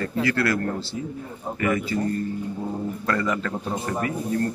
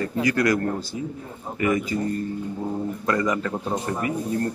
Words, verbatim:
njiitu réew mi aussi ci mu présenté ko trophée bi ñi mu